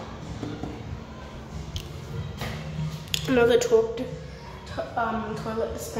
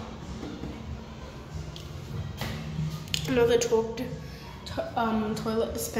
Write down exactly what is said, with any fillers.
Another talk to, um, toilet dispenser.